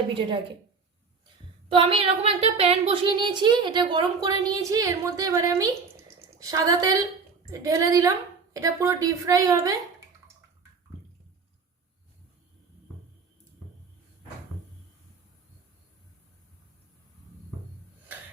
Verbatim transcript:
পিঠেটাকে। তো আমি এরকম একটা প্যান বসিয়ে নিয়েছি, এটা গরম করে নিয়েছি। এর মধ্যে এবারে আমি সাদা তেল ঢেলে দিলাম, এটা পুরো ডিপ ফ্রাই হবে।